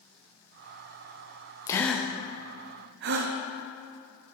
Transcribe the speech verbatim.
(no speech)